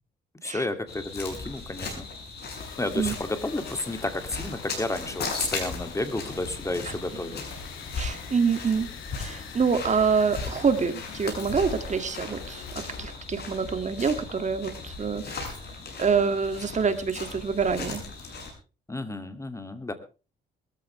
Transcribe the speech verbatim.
Всё, я как-то это дело кинул, конечно. Ну, я до сих Мгм. пор готовлю, просто не так активно, как я раньше вот постоянно бегал туда-сюда и всё готовил. Мгм, м. Ну, а хобби тебе помогают отвлечься вот от каких-то таких монотонных дел, которые вот, э, э, заставляют тебя чувствовать выгорание? Мгм, мгм, да.